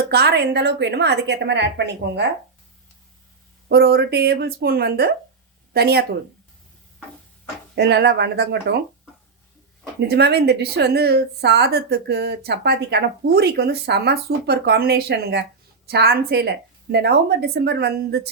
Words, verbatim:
காரம் எந்த அளவுக்கு வேணுமோ அதுக்கேற்ற மாதிரி ஆட் பண்ணிக்கோங்க. ஒரு ஒரு டேபிள் ஸ்பூன் வந்து தனியாத்தூள். இது நல்லா வதங்கட்டும். நிஜமாகவே இந்த டிஷ் வந்து சாதத்துக்கு, சப்பாத்திக்கான, பூரிக்கு வந்து செம சூப்பர் காம்பினேஷனுங்க, சான்ஸே இல்லை. இந்த நவம்பர் டிசம்பர் வந்துச்சு